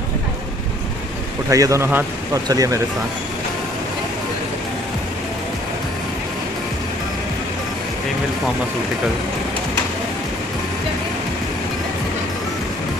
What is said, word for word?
उठाइए दोनों हाथ और चलिए मेरे साथ। Emil pharmaceutical.